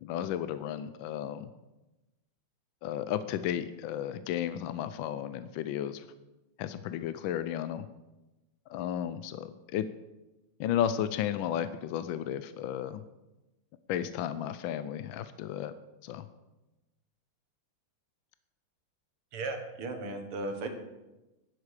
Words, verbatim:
I was able to run, um uh, up-to-date, uh, games on my phone and videos, had some pretty good clarity on 'em. Um, so it and it also changed my life because I was able to f uh, FaceTime my family after that, so